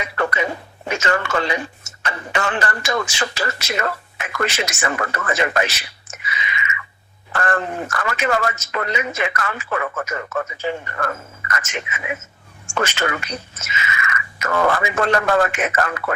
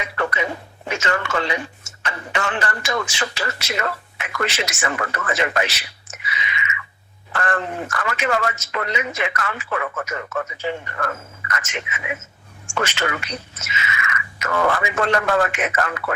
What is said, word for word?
Token বিতরণ করলেন। আর ধনদানটা উৎসবটা ছিল একুশে ডিসেম্বর দু হাজার বাইশে। আমাকে বাবা বললেন যে কাউন্ট করো কত কতজন আছে এখানে কুষ্ঠ রোগী। তো আমি বললাম বাবাকে কাউন্ট করে